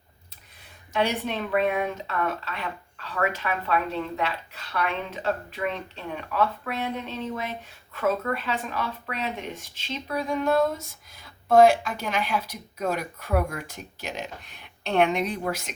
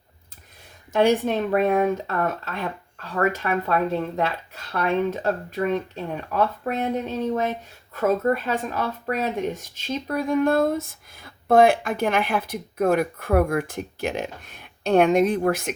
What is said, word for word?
That is name brand. Um, I have a hard time finding that kind of drink in an off-brand in any way. Kroger has an off-brand that is cheaper than those, but again, I have to go to Kroger to get it. And they were